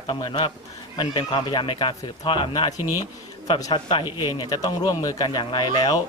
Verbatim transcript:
ประเมินว่ามันเป็นความพยายามในการสืบทอดอำนาจที่นี้ฝ่ายประชาธิปไตยเองเนี่ยจะต้องร่วมมือกันอย่างไรแล้ว